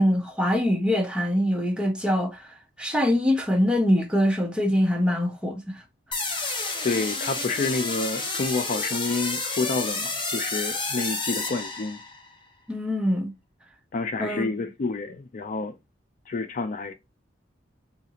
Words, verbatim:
嗯，华语乐坛有一个叫单依纯的女歌手，最近还蛮火的。对，她不是那个中国好声音出道的嘛，就是那一季的冠军。嗯当时还是一个素人，然后就是唱的还